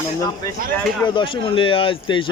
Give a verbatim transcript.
সুপ্রিয় দর্শক মণ্ডলী, আজ তেইশে